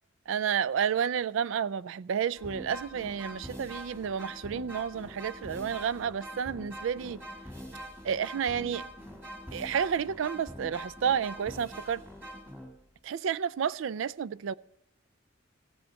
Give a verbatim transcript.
انا الالوان الغامقه ما بحبهاش، وللاسف يعني لما الشتا بيجي بنبقى محصورين معظم الحاجات في الالوان الغامقه. بس انا بالنسبه لي احنا يعني حاجه غريبه كمان بس لاحظتها، يعني كويس انا افتكرت. تحسي احنا في مصر الناس ما بتلو